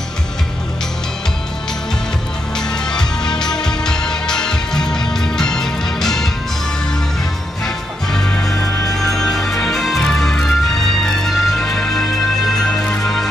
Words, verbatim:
(no speech)